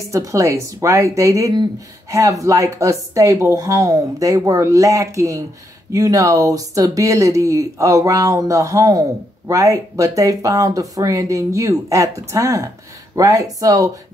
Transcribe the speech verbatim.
to place, right? They didn't have like a stable home. They were lacking, you know, stability around the home, right? But they found a friend in you at the time, right? So